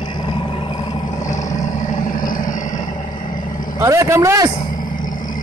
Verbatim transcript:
अरे कमलेश